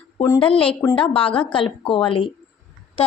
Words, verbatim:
ఉండలు లేకుండా బాగా కలుపుకోవాలి.